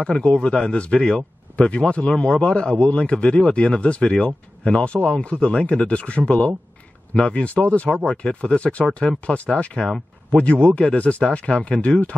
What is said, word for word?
I'm not going to go over that in this video, but if you want to learn more about it, I will link a video at the end of this video, and also I'll include the link in the description below. Now if you install this hardware kit for this X R ten Plus dash cam, what you will get is this dash cam can do